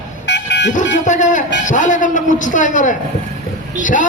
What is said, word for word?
ಇದ್ರ ಜೊತೆಗೆ ಶಾಲೆಗಳನ್ನ ಮುಚ್ಚುತ್ತಾ ಇದ್ದಾರೆ.